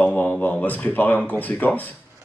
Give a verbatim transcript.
On va, on va, on va se préparer en conséquence.